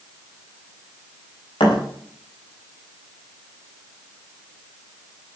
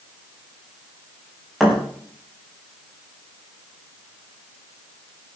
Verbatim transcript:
(no speech)